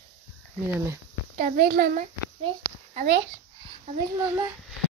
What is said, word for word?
Mírame. A ver, mamá. A ver, a ver, a ver, mamá.